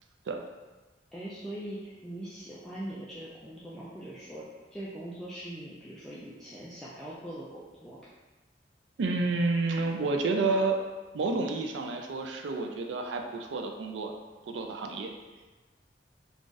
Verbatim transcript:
对。哎，所以你喜欢你的这个工作吗？或者说这个工作是你比如说以前想要做的工作？嗯，我觉得某种意义上来说，是我觉得还不错的工作，不错的行业。